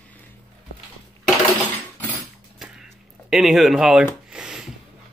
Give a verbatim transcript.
Any hoot and holler.